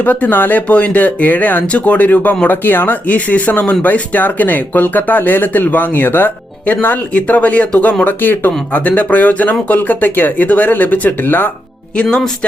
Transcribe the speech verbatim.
ഇരുപത്തിനാല് പോയിന്റ് ഏഴ് അഞ്ച് കോടി രൂപ മുടക്കിയാണ് ഈ സീസണ് മുൻപായി സ്റ്റാർക്കിനെ കൊൽക്കത്ത ലേലത്തിൽ വാങ്ങിയത്. എന്നാൽ ഇത്ര വലിയ തുക മുടക്കിയിട്ടും അതിന്റെ പ്രയോജനം കൊൽക്കത്തയ്ക്ക് ഇതുവരെ ലഭിച്ചിട്ടില്ല. ഇന്നും